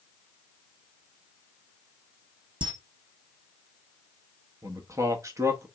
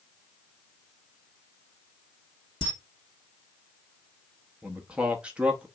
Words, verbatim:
When the clock struck